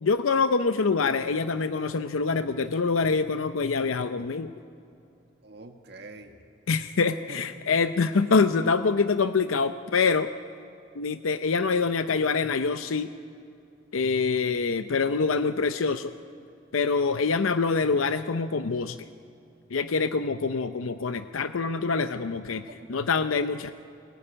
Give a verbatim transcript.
Yo conozco muchos lugares, ella también conoce muchos lugares, porque todos los lugares que yo conozco, ella ha viajado conmigo. Ok. Entonces, está un poquito complicado, pero ni te- ella no ha ido ni a Cayo Arena, yo sí, eh, pero es un lugar muy precioso. Pero ella me habló de lugares como con bosque. Ella quiere como, como, como conectar con la naturaleza, como que no está donde hay mucha